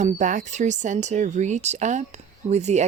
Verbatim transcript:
Come back through center, reach up with the